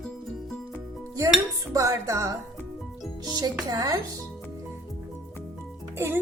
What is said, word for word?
yarım su bardağı şeker,